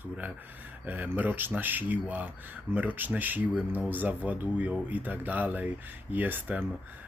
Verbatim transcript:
które e, mroczna siła, mroczne siły mną zawładują i tak dalej. Jestem